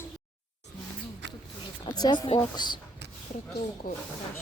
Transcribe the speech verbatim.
А це Фокс. Притулку.